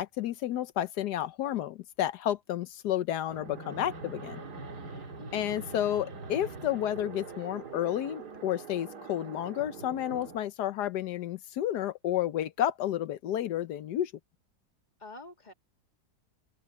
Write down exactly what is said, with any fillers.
to these signals by sending out hormones that help them slow down or become active again. And so, if the weather gets warm early or stays cold longer, some animals might start hibernating sooner or wake up a little bit later than usual. Okay.